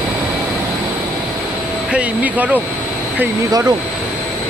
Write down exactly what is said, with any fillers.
配米可种，配米可种。